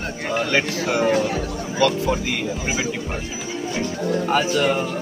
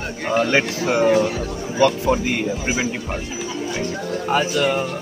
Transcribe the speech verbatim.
Let's work for the preventive part. आज